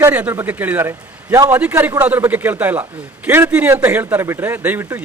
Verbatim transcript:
ಅಧಿಕಾರಿ ಅದ್ರ ಬಗ್ಗೆ ಕೇಳಿದ್ದಾರೆ, ಯಾವ ಅಧಿಕಾರಿ ಕೂಡ ಅದ್ರ ಬಗ್ಗೆ ಕೇಳ್ತಾ ಇಲ್ಲ. ಕೇಳ್ತೀನಿ ಅಂತ ಹೇಳ್ತಾರೆ ಬಿಟ್ರೆ ದಯವಿಟ್ಟು